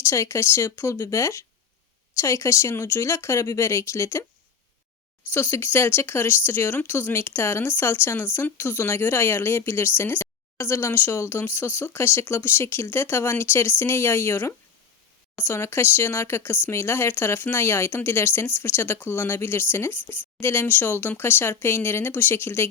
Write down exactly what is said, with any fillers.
çay kaşığı pul biber, çay kaşığının ucuyla karabiber ekledim. Sosu güzelce karıştırıyorum. Tuz miktarını salçanızın tuzuna göre ayarlayabilirsiniz. Hazırlamış olduğum sosu kaşıkla bu şekilde tavanın içerisine yayıyorum. Daha sonra kaşığın arka kısmıyla her tarafına yaydım. Dilerseniz fırçada kullanabilirsiniz. Rendelemiş olduğum kaşar peynirini bu şekilde